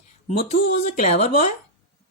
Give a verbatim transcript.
Muthu was a clever boy.